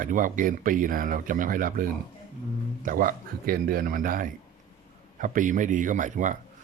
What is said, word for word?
หมายถึงว่าเกณฑ์ปีนะเราจะไม่ค่อยราบรื่นแต่ว่าคือเกณฑ์เดือนมันได้ถ้าปีไม่ดีก็หมายถึงว่า